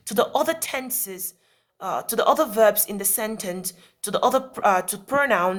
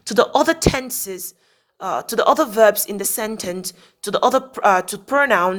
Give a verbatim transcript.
to the other tenses, uh, to the other verbs in the sentence, to the other uh, to pronouns